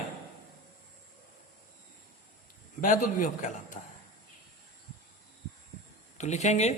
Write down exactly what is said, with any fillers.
बैतुल विभव कहलाता है। तो लिखेंगे